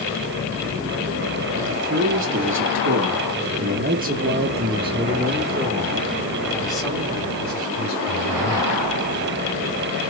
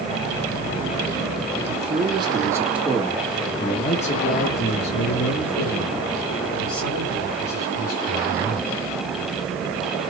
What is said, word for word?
Thursday is a toy, and the lights of love leaves no room for him. He summoned her as if he was falling in love.